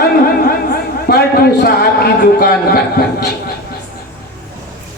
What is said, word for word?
पाल्टू साहब की दुकान पर पहुंची।